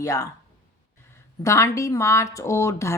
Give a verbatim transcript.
दांडी मार्च और